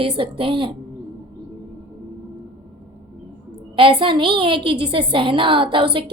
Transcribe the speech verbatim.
दे सकते हैं। ऐसा नहीं है कि जिसे सहना आता है उसे